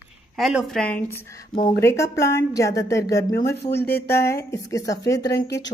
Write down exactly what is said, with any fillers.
Hello friends, मोगरे का plant ज़्यादातर गर्मियों में फूल देता है। इसके सफ़ेद रंग के